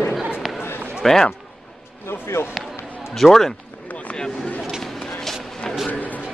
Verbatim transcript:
Bam. No feel. Jordan.